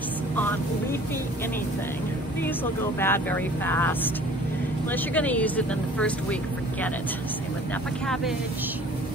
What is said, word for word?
on leafy anything. These will go bad very fast. Unless you're gonna use it in the first week, forget it. Same with Napa cabbage.